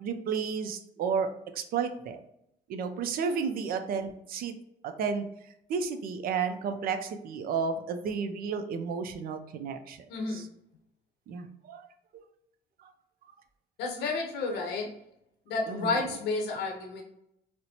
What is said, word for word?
replace or exploit them. You know, preserving the authentic- authenticity and complexity of the real emotional connections. Mm-hmm. Yeah. That's very true, right? That Mm-hmm. rights-based argument